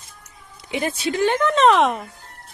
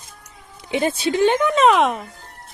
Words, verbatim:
এটা ছিড়লে কেন?